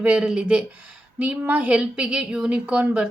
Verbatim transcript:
ನೆರವೇರಲಿದೆ. ನಿಮ್ಮ ಹೆಲ್ಪಿಗೆ ಯೂನಿಕಾರ್ನ್ ಬರ್ತಿದೆ.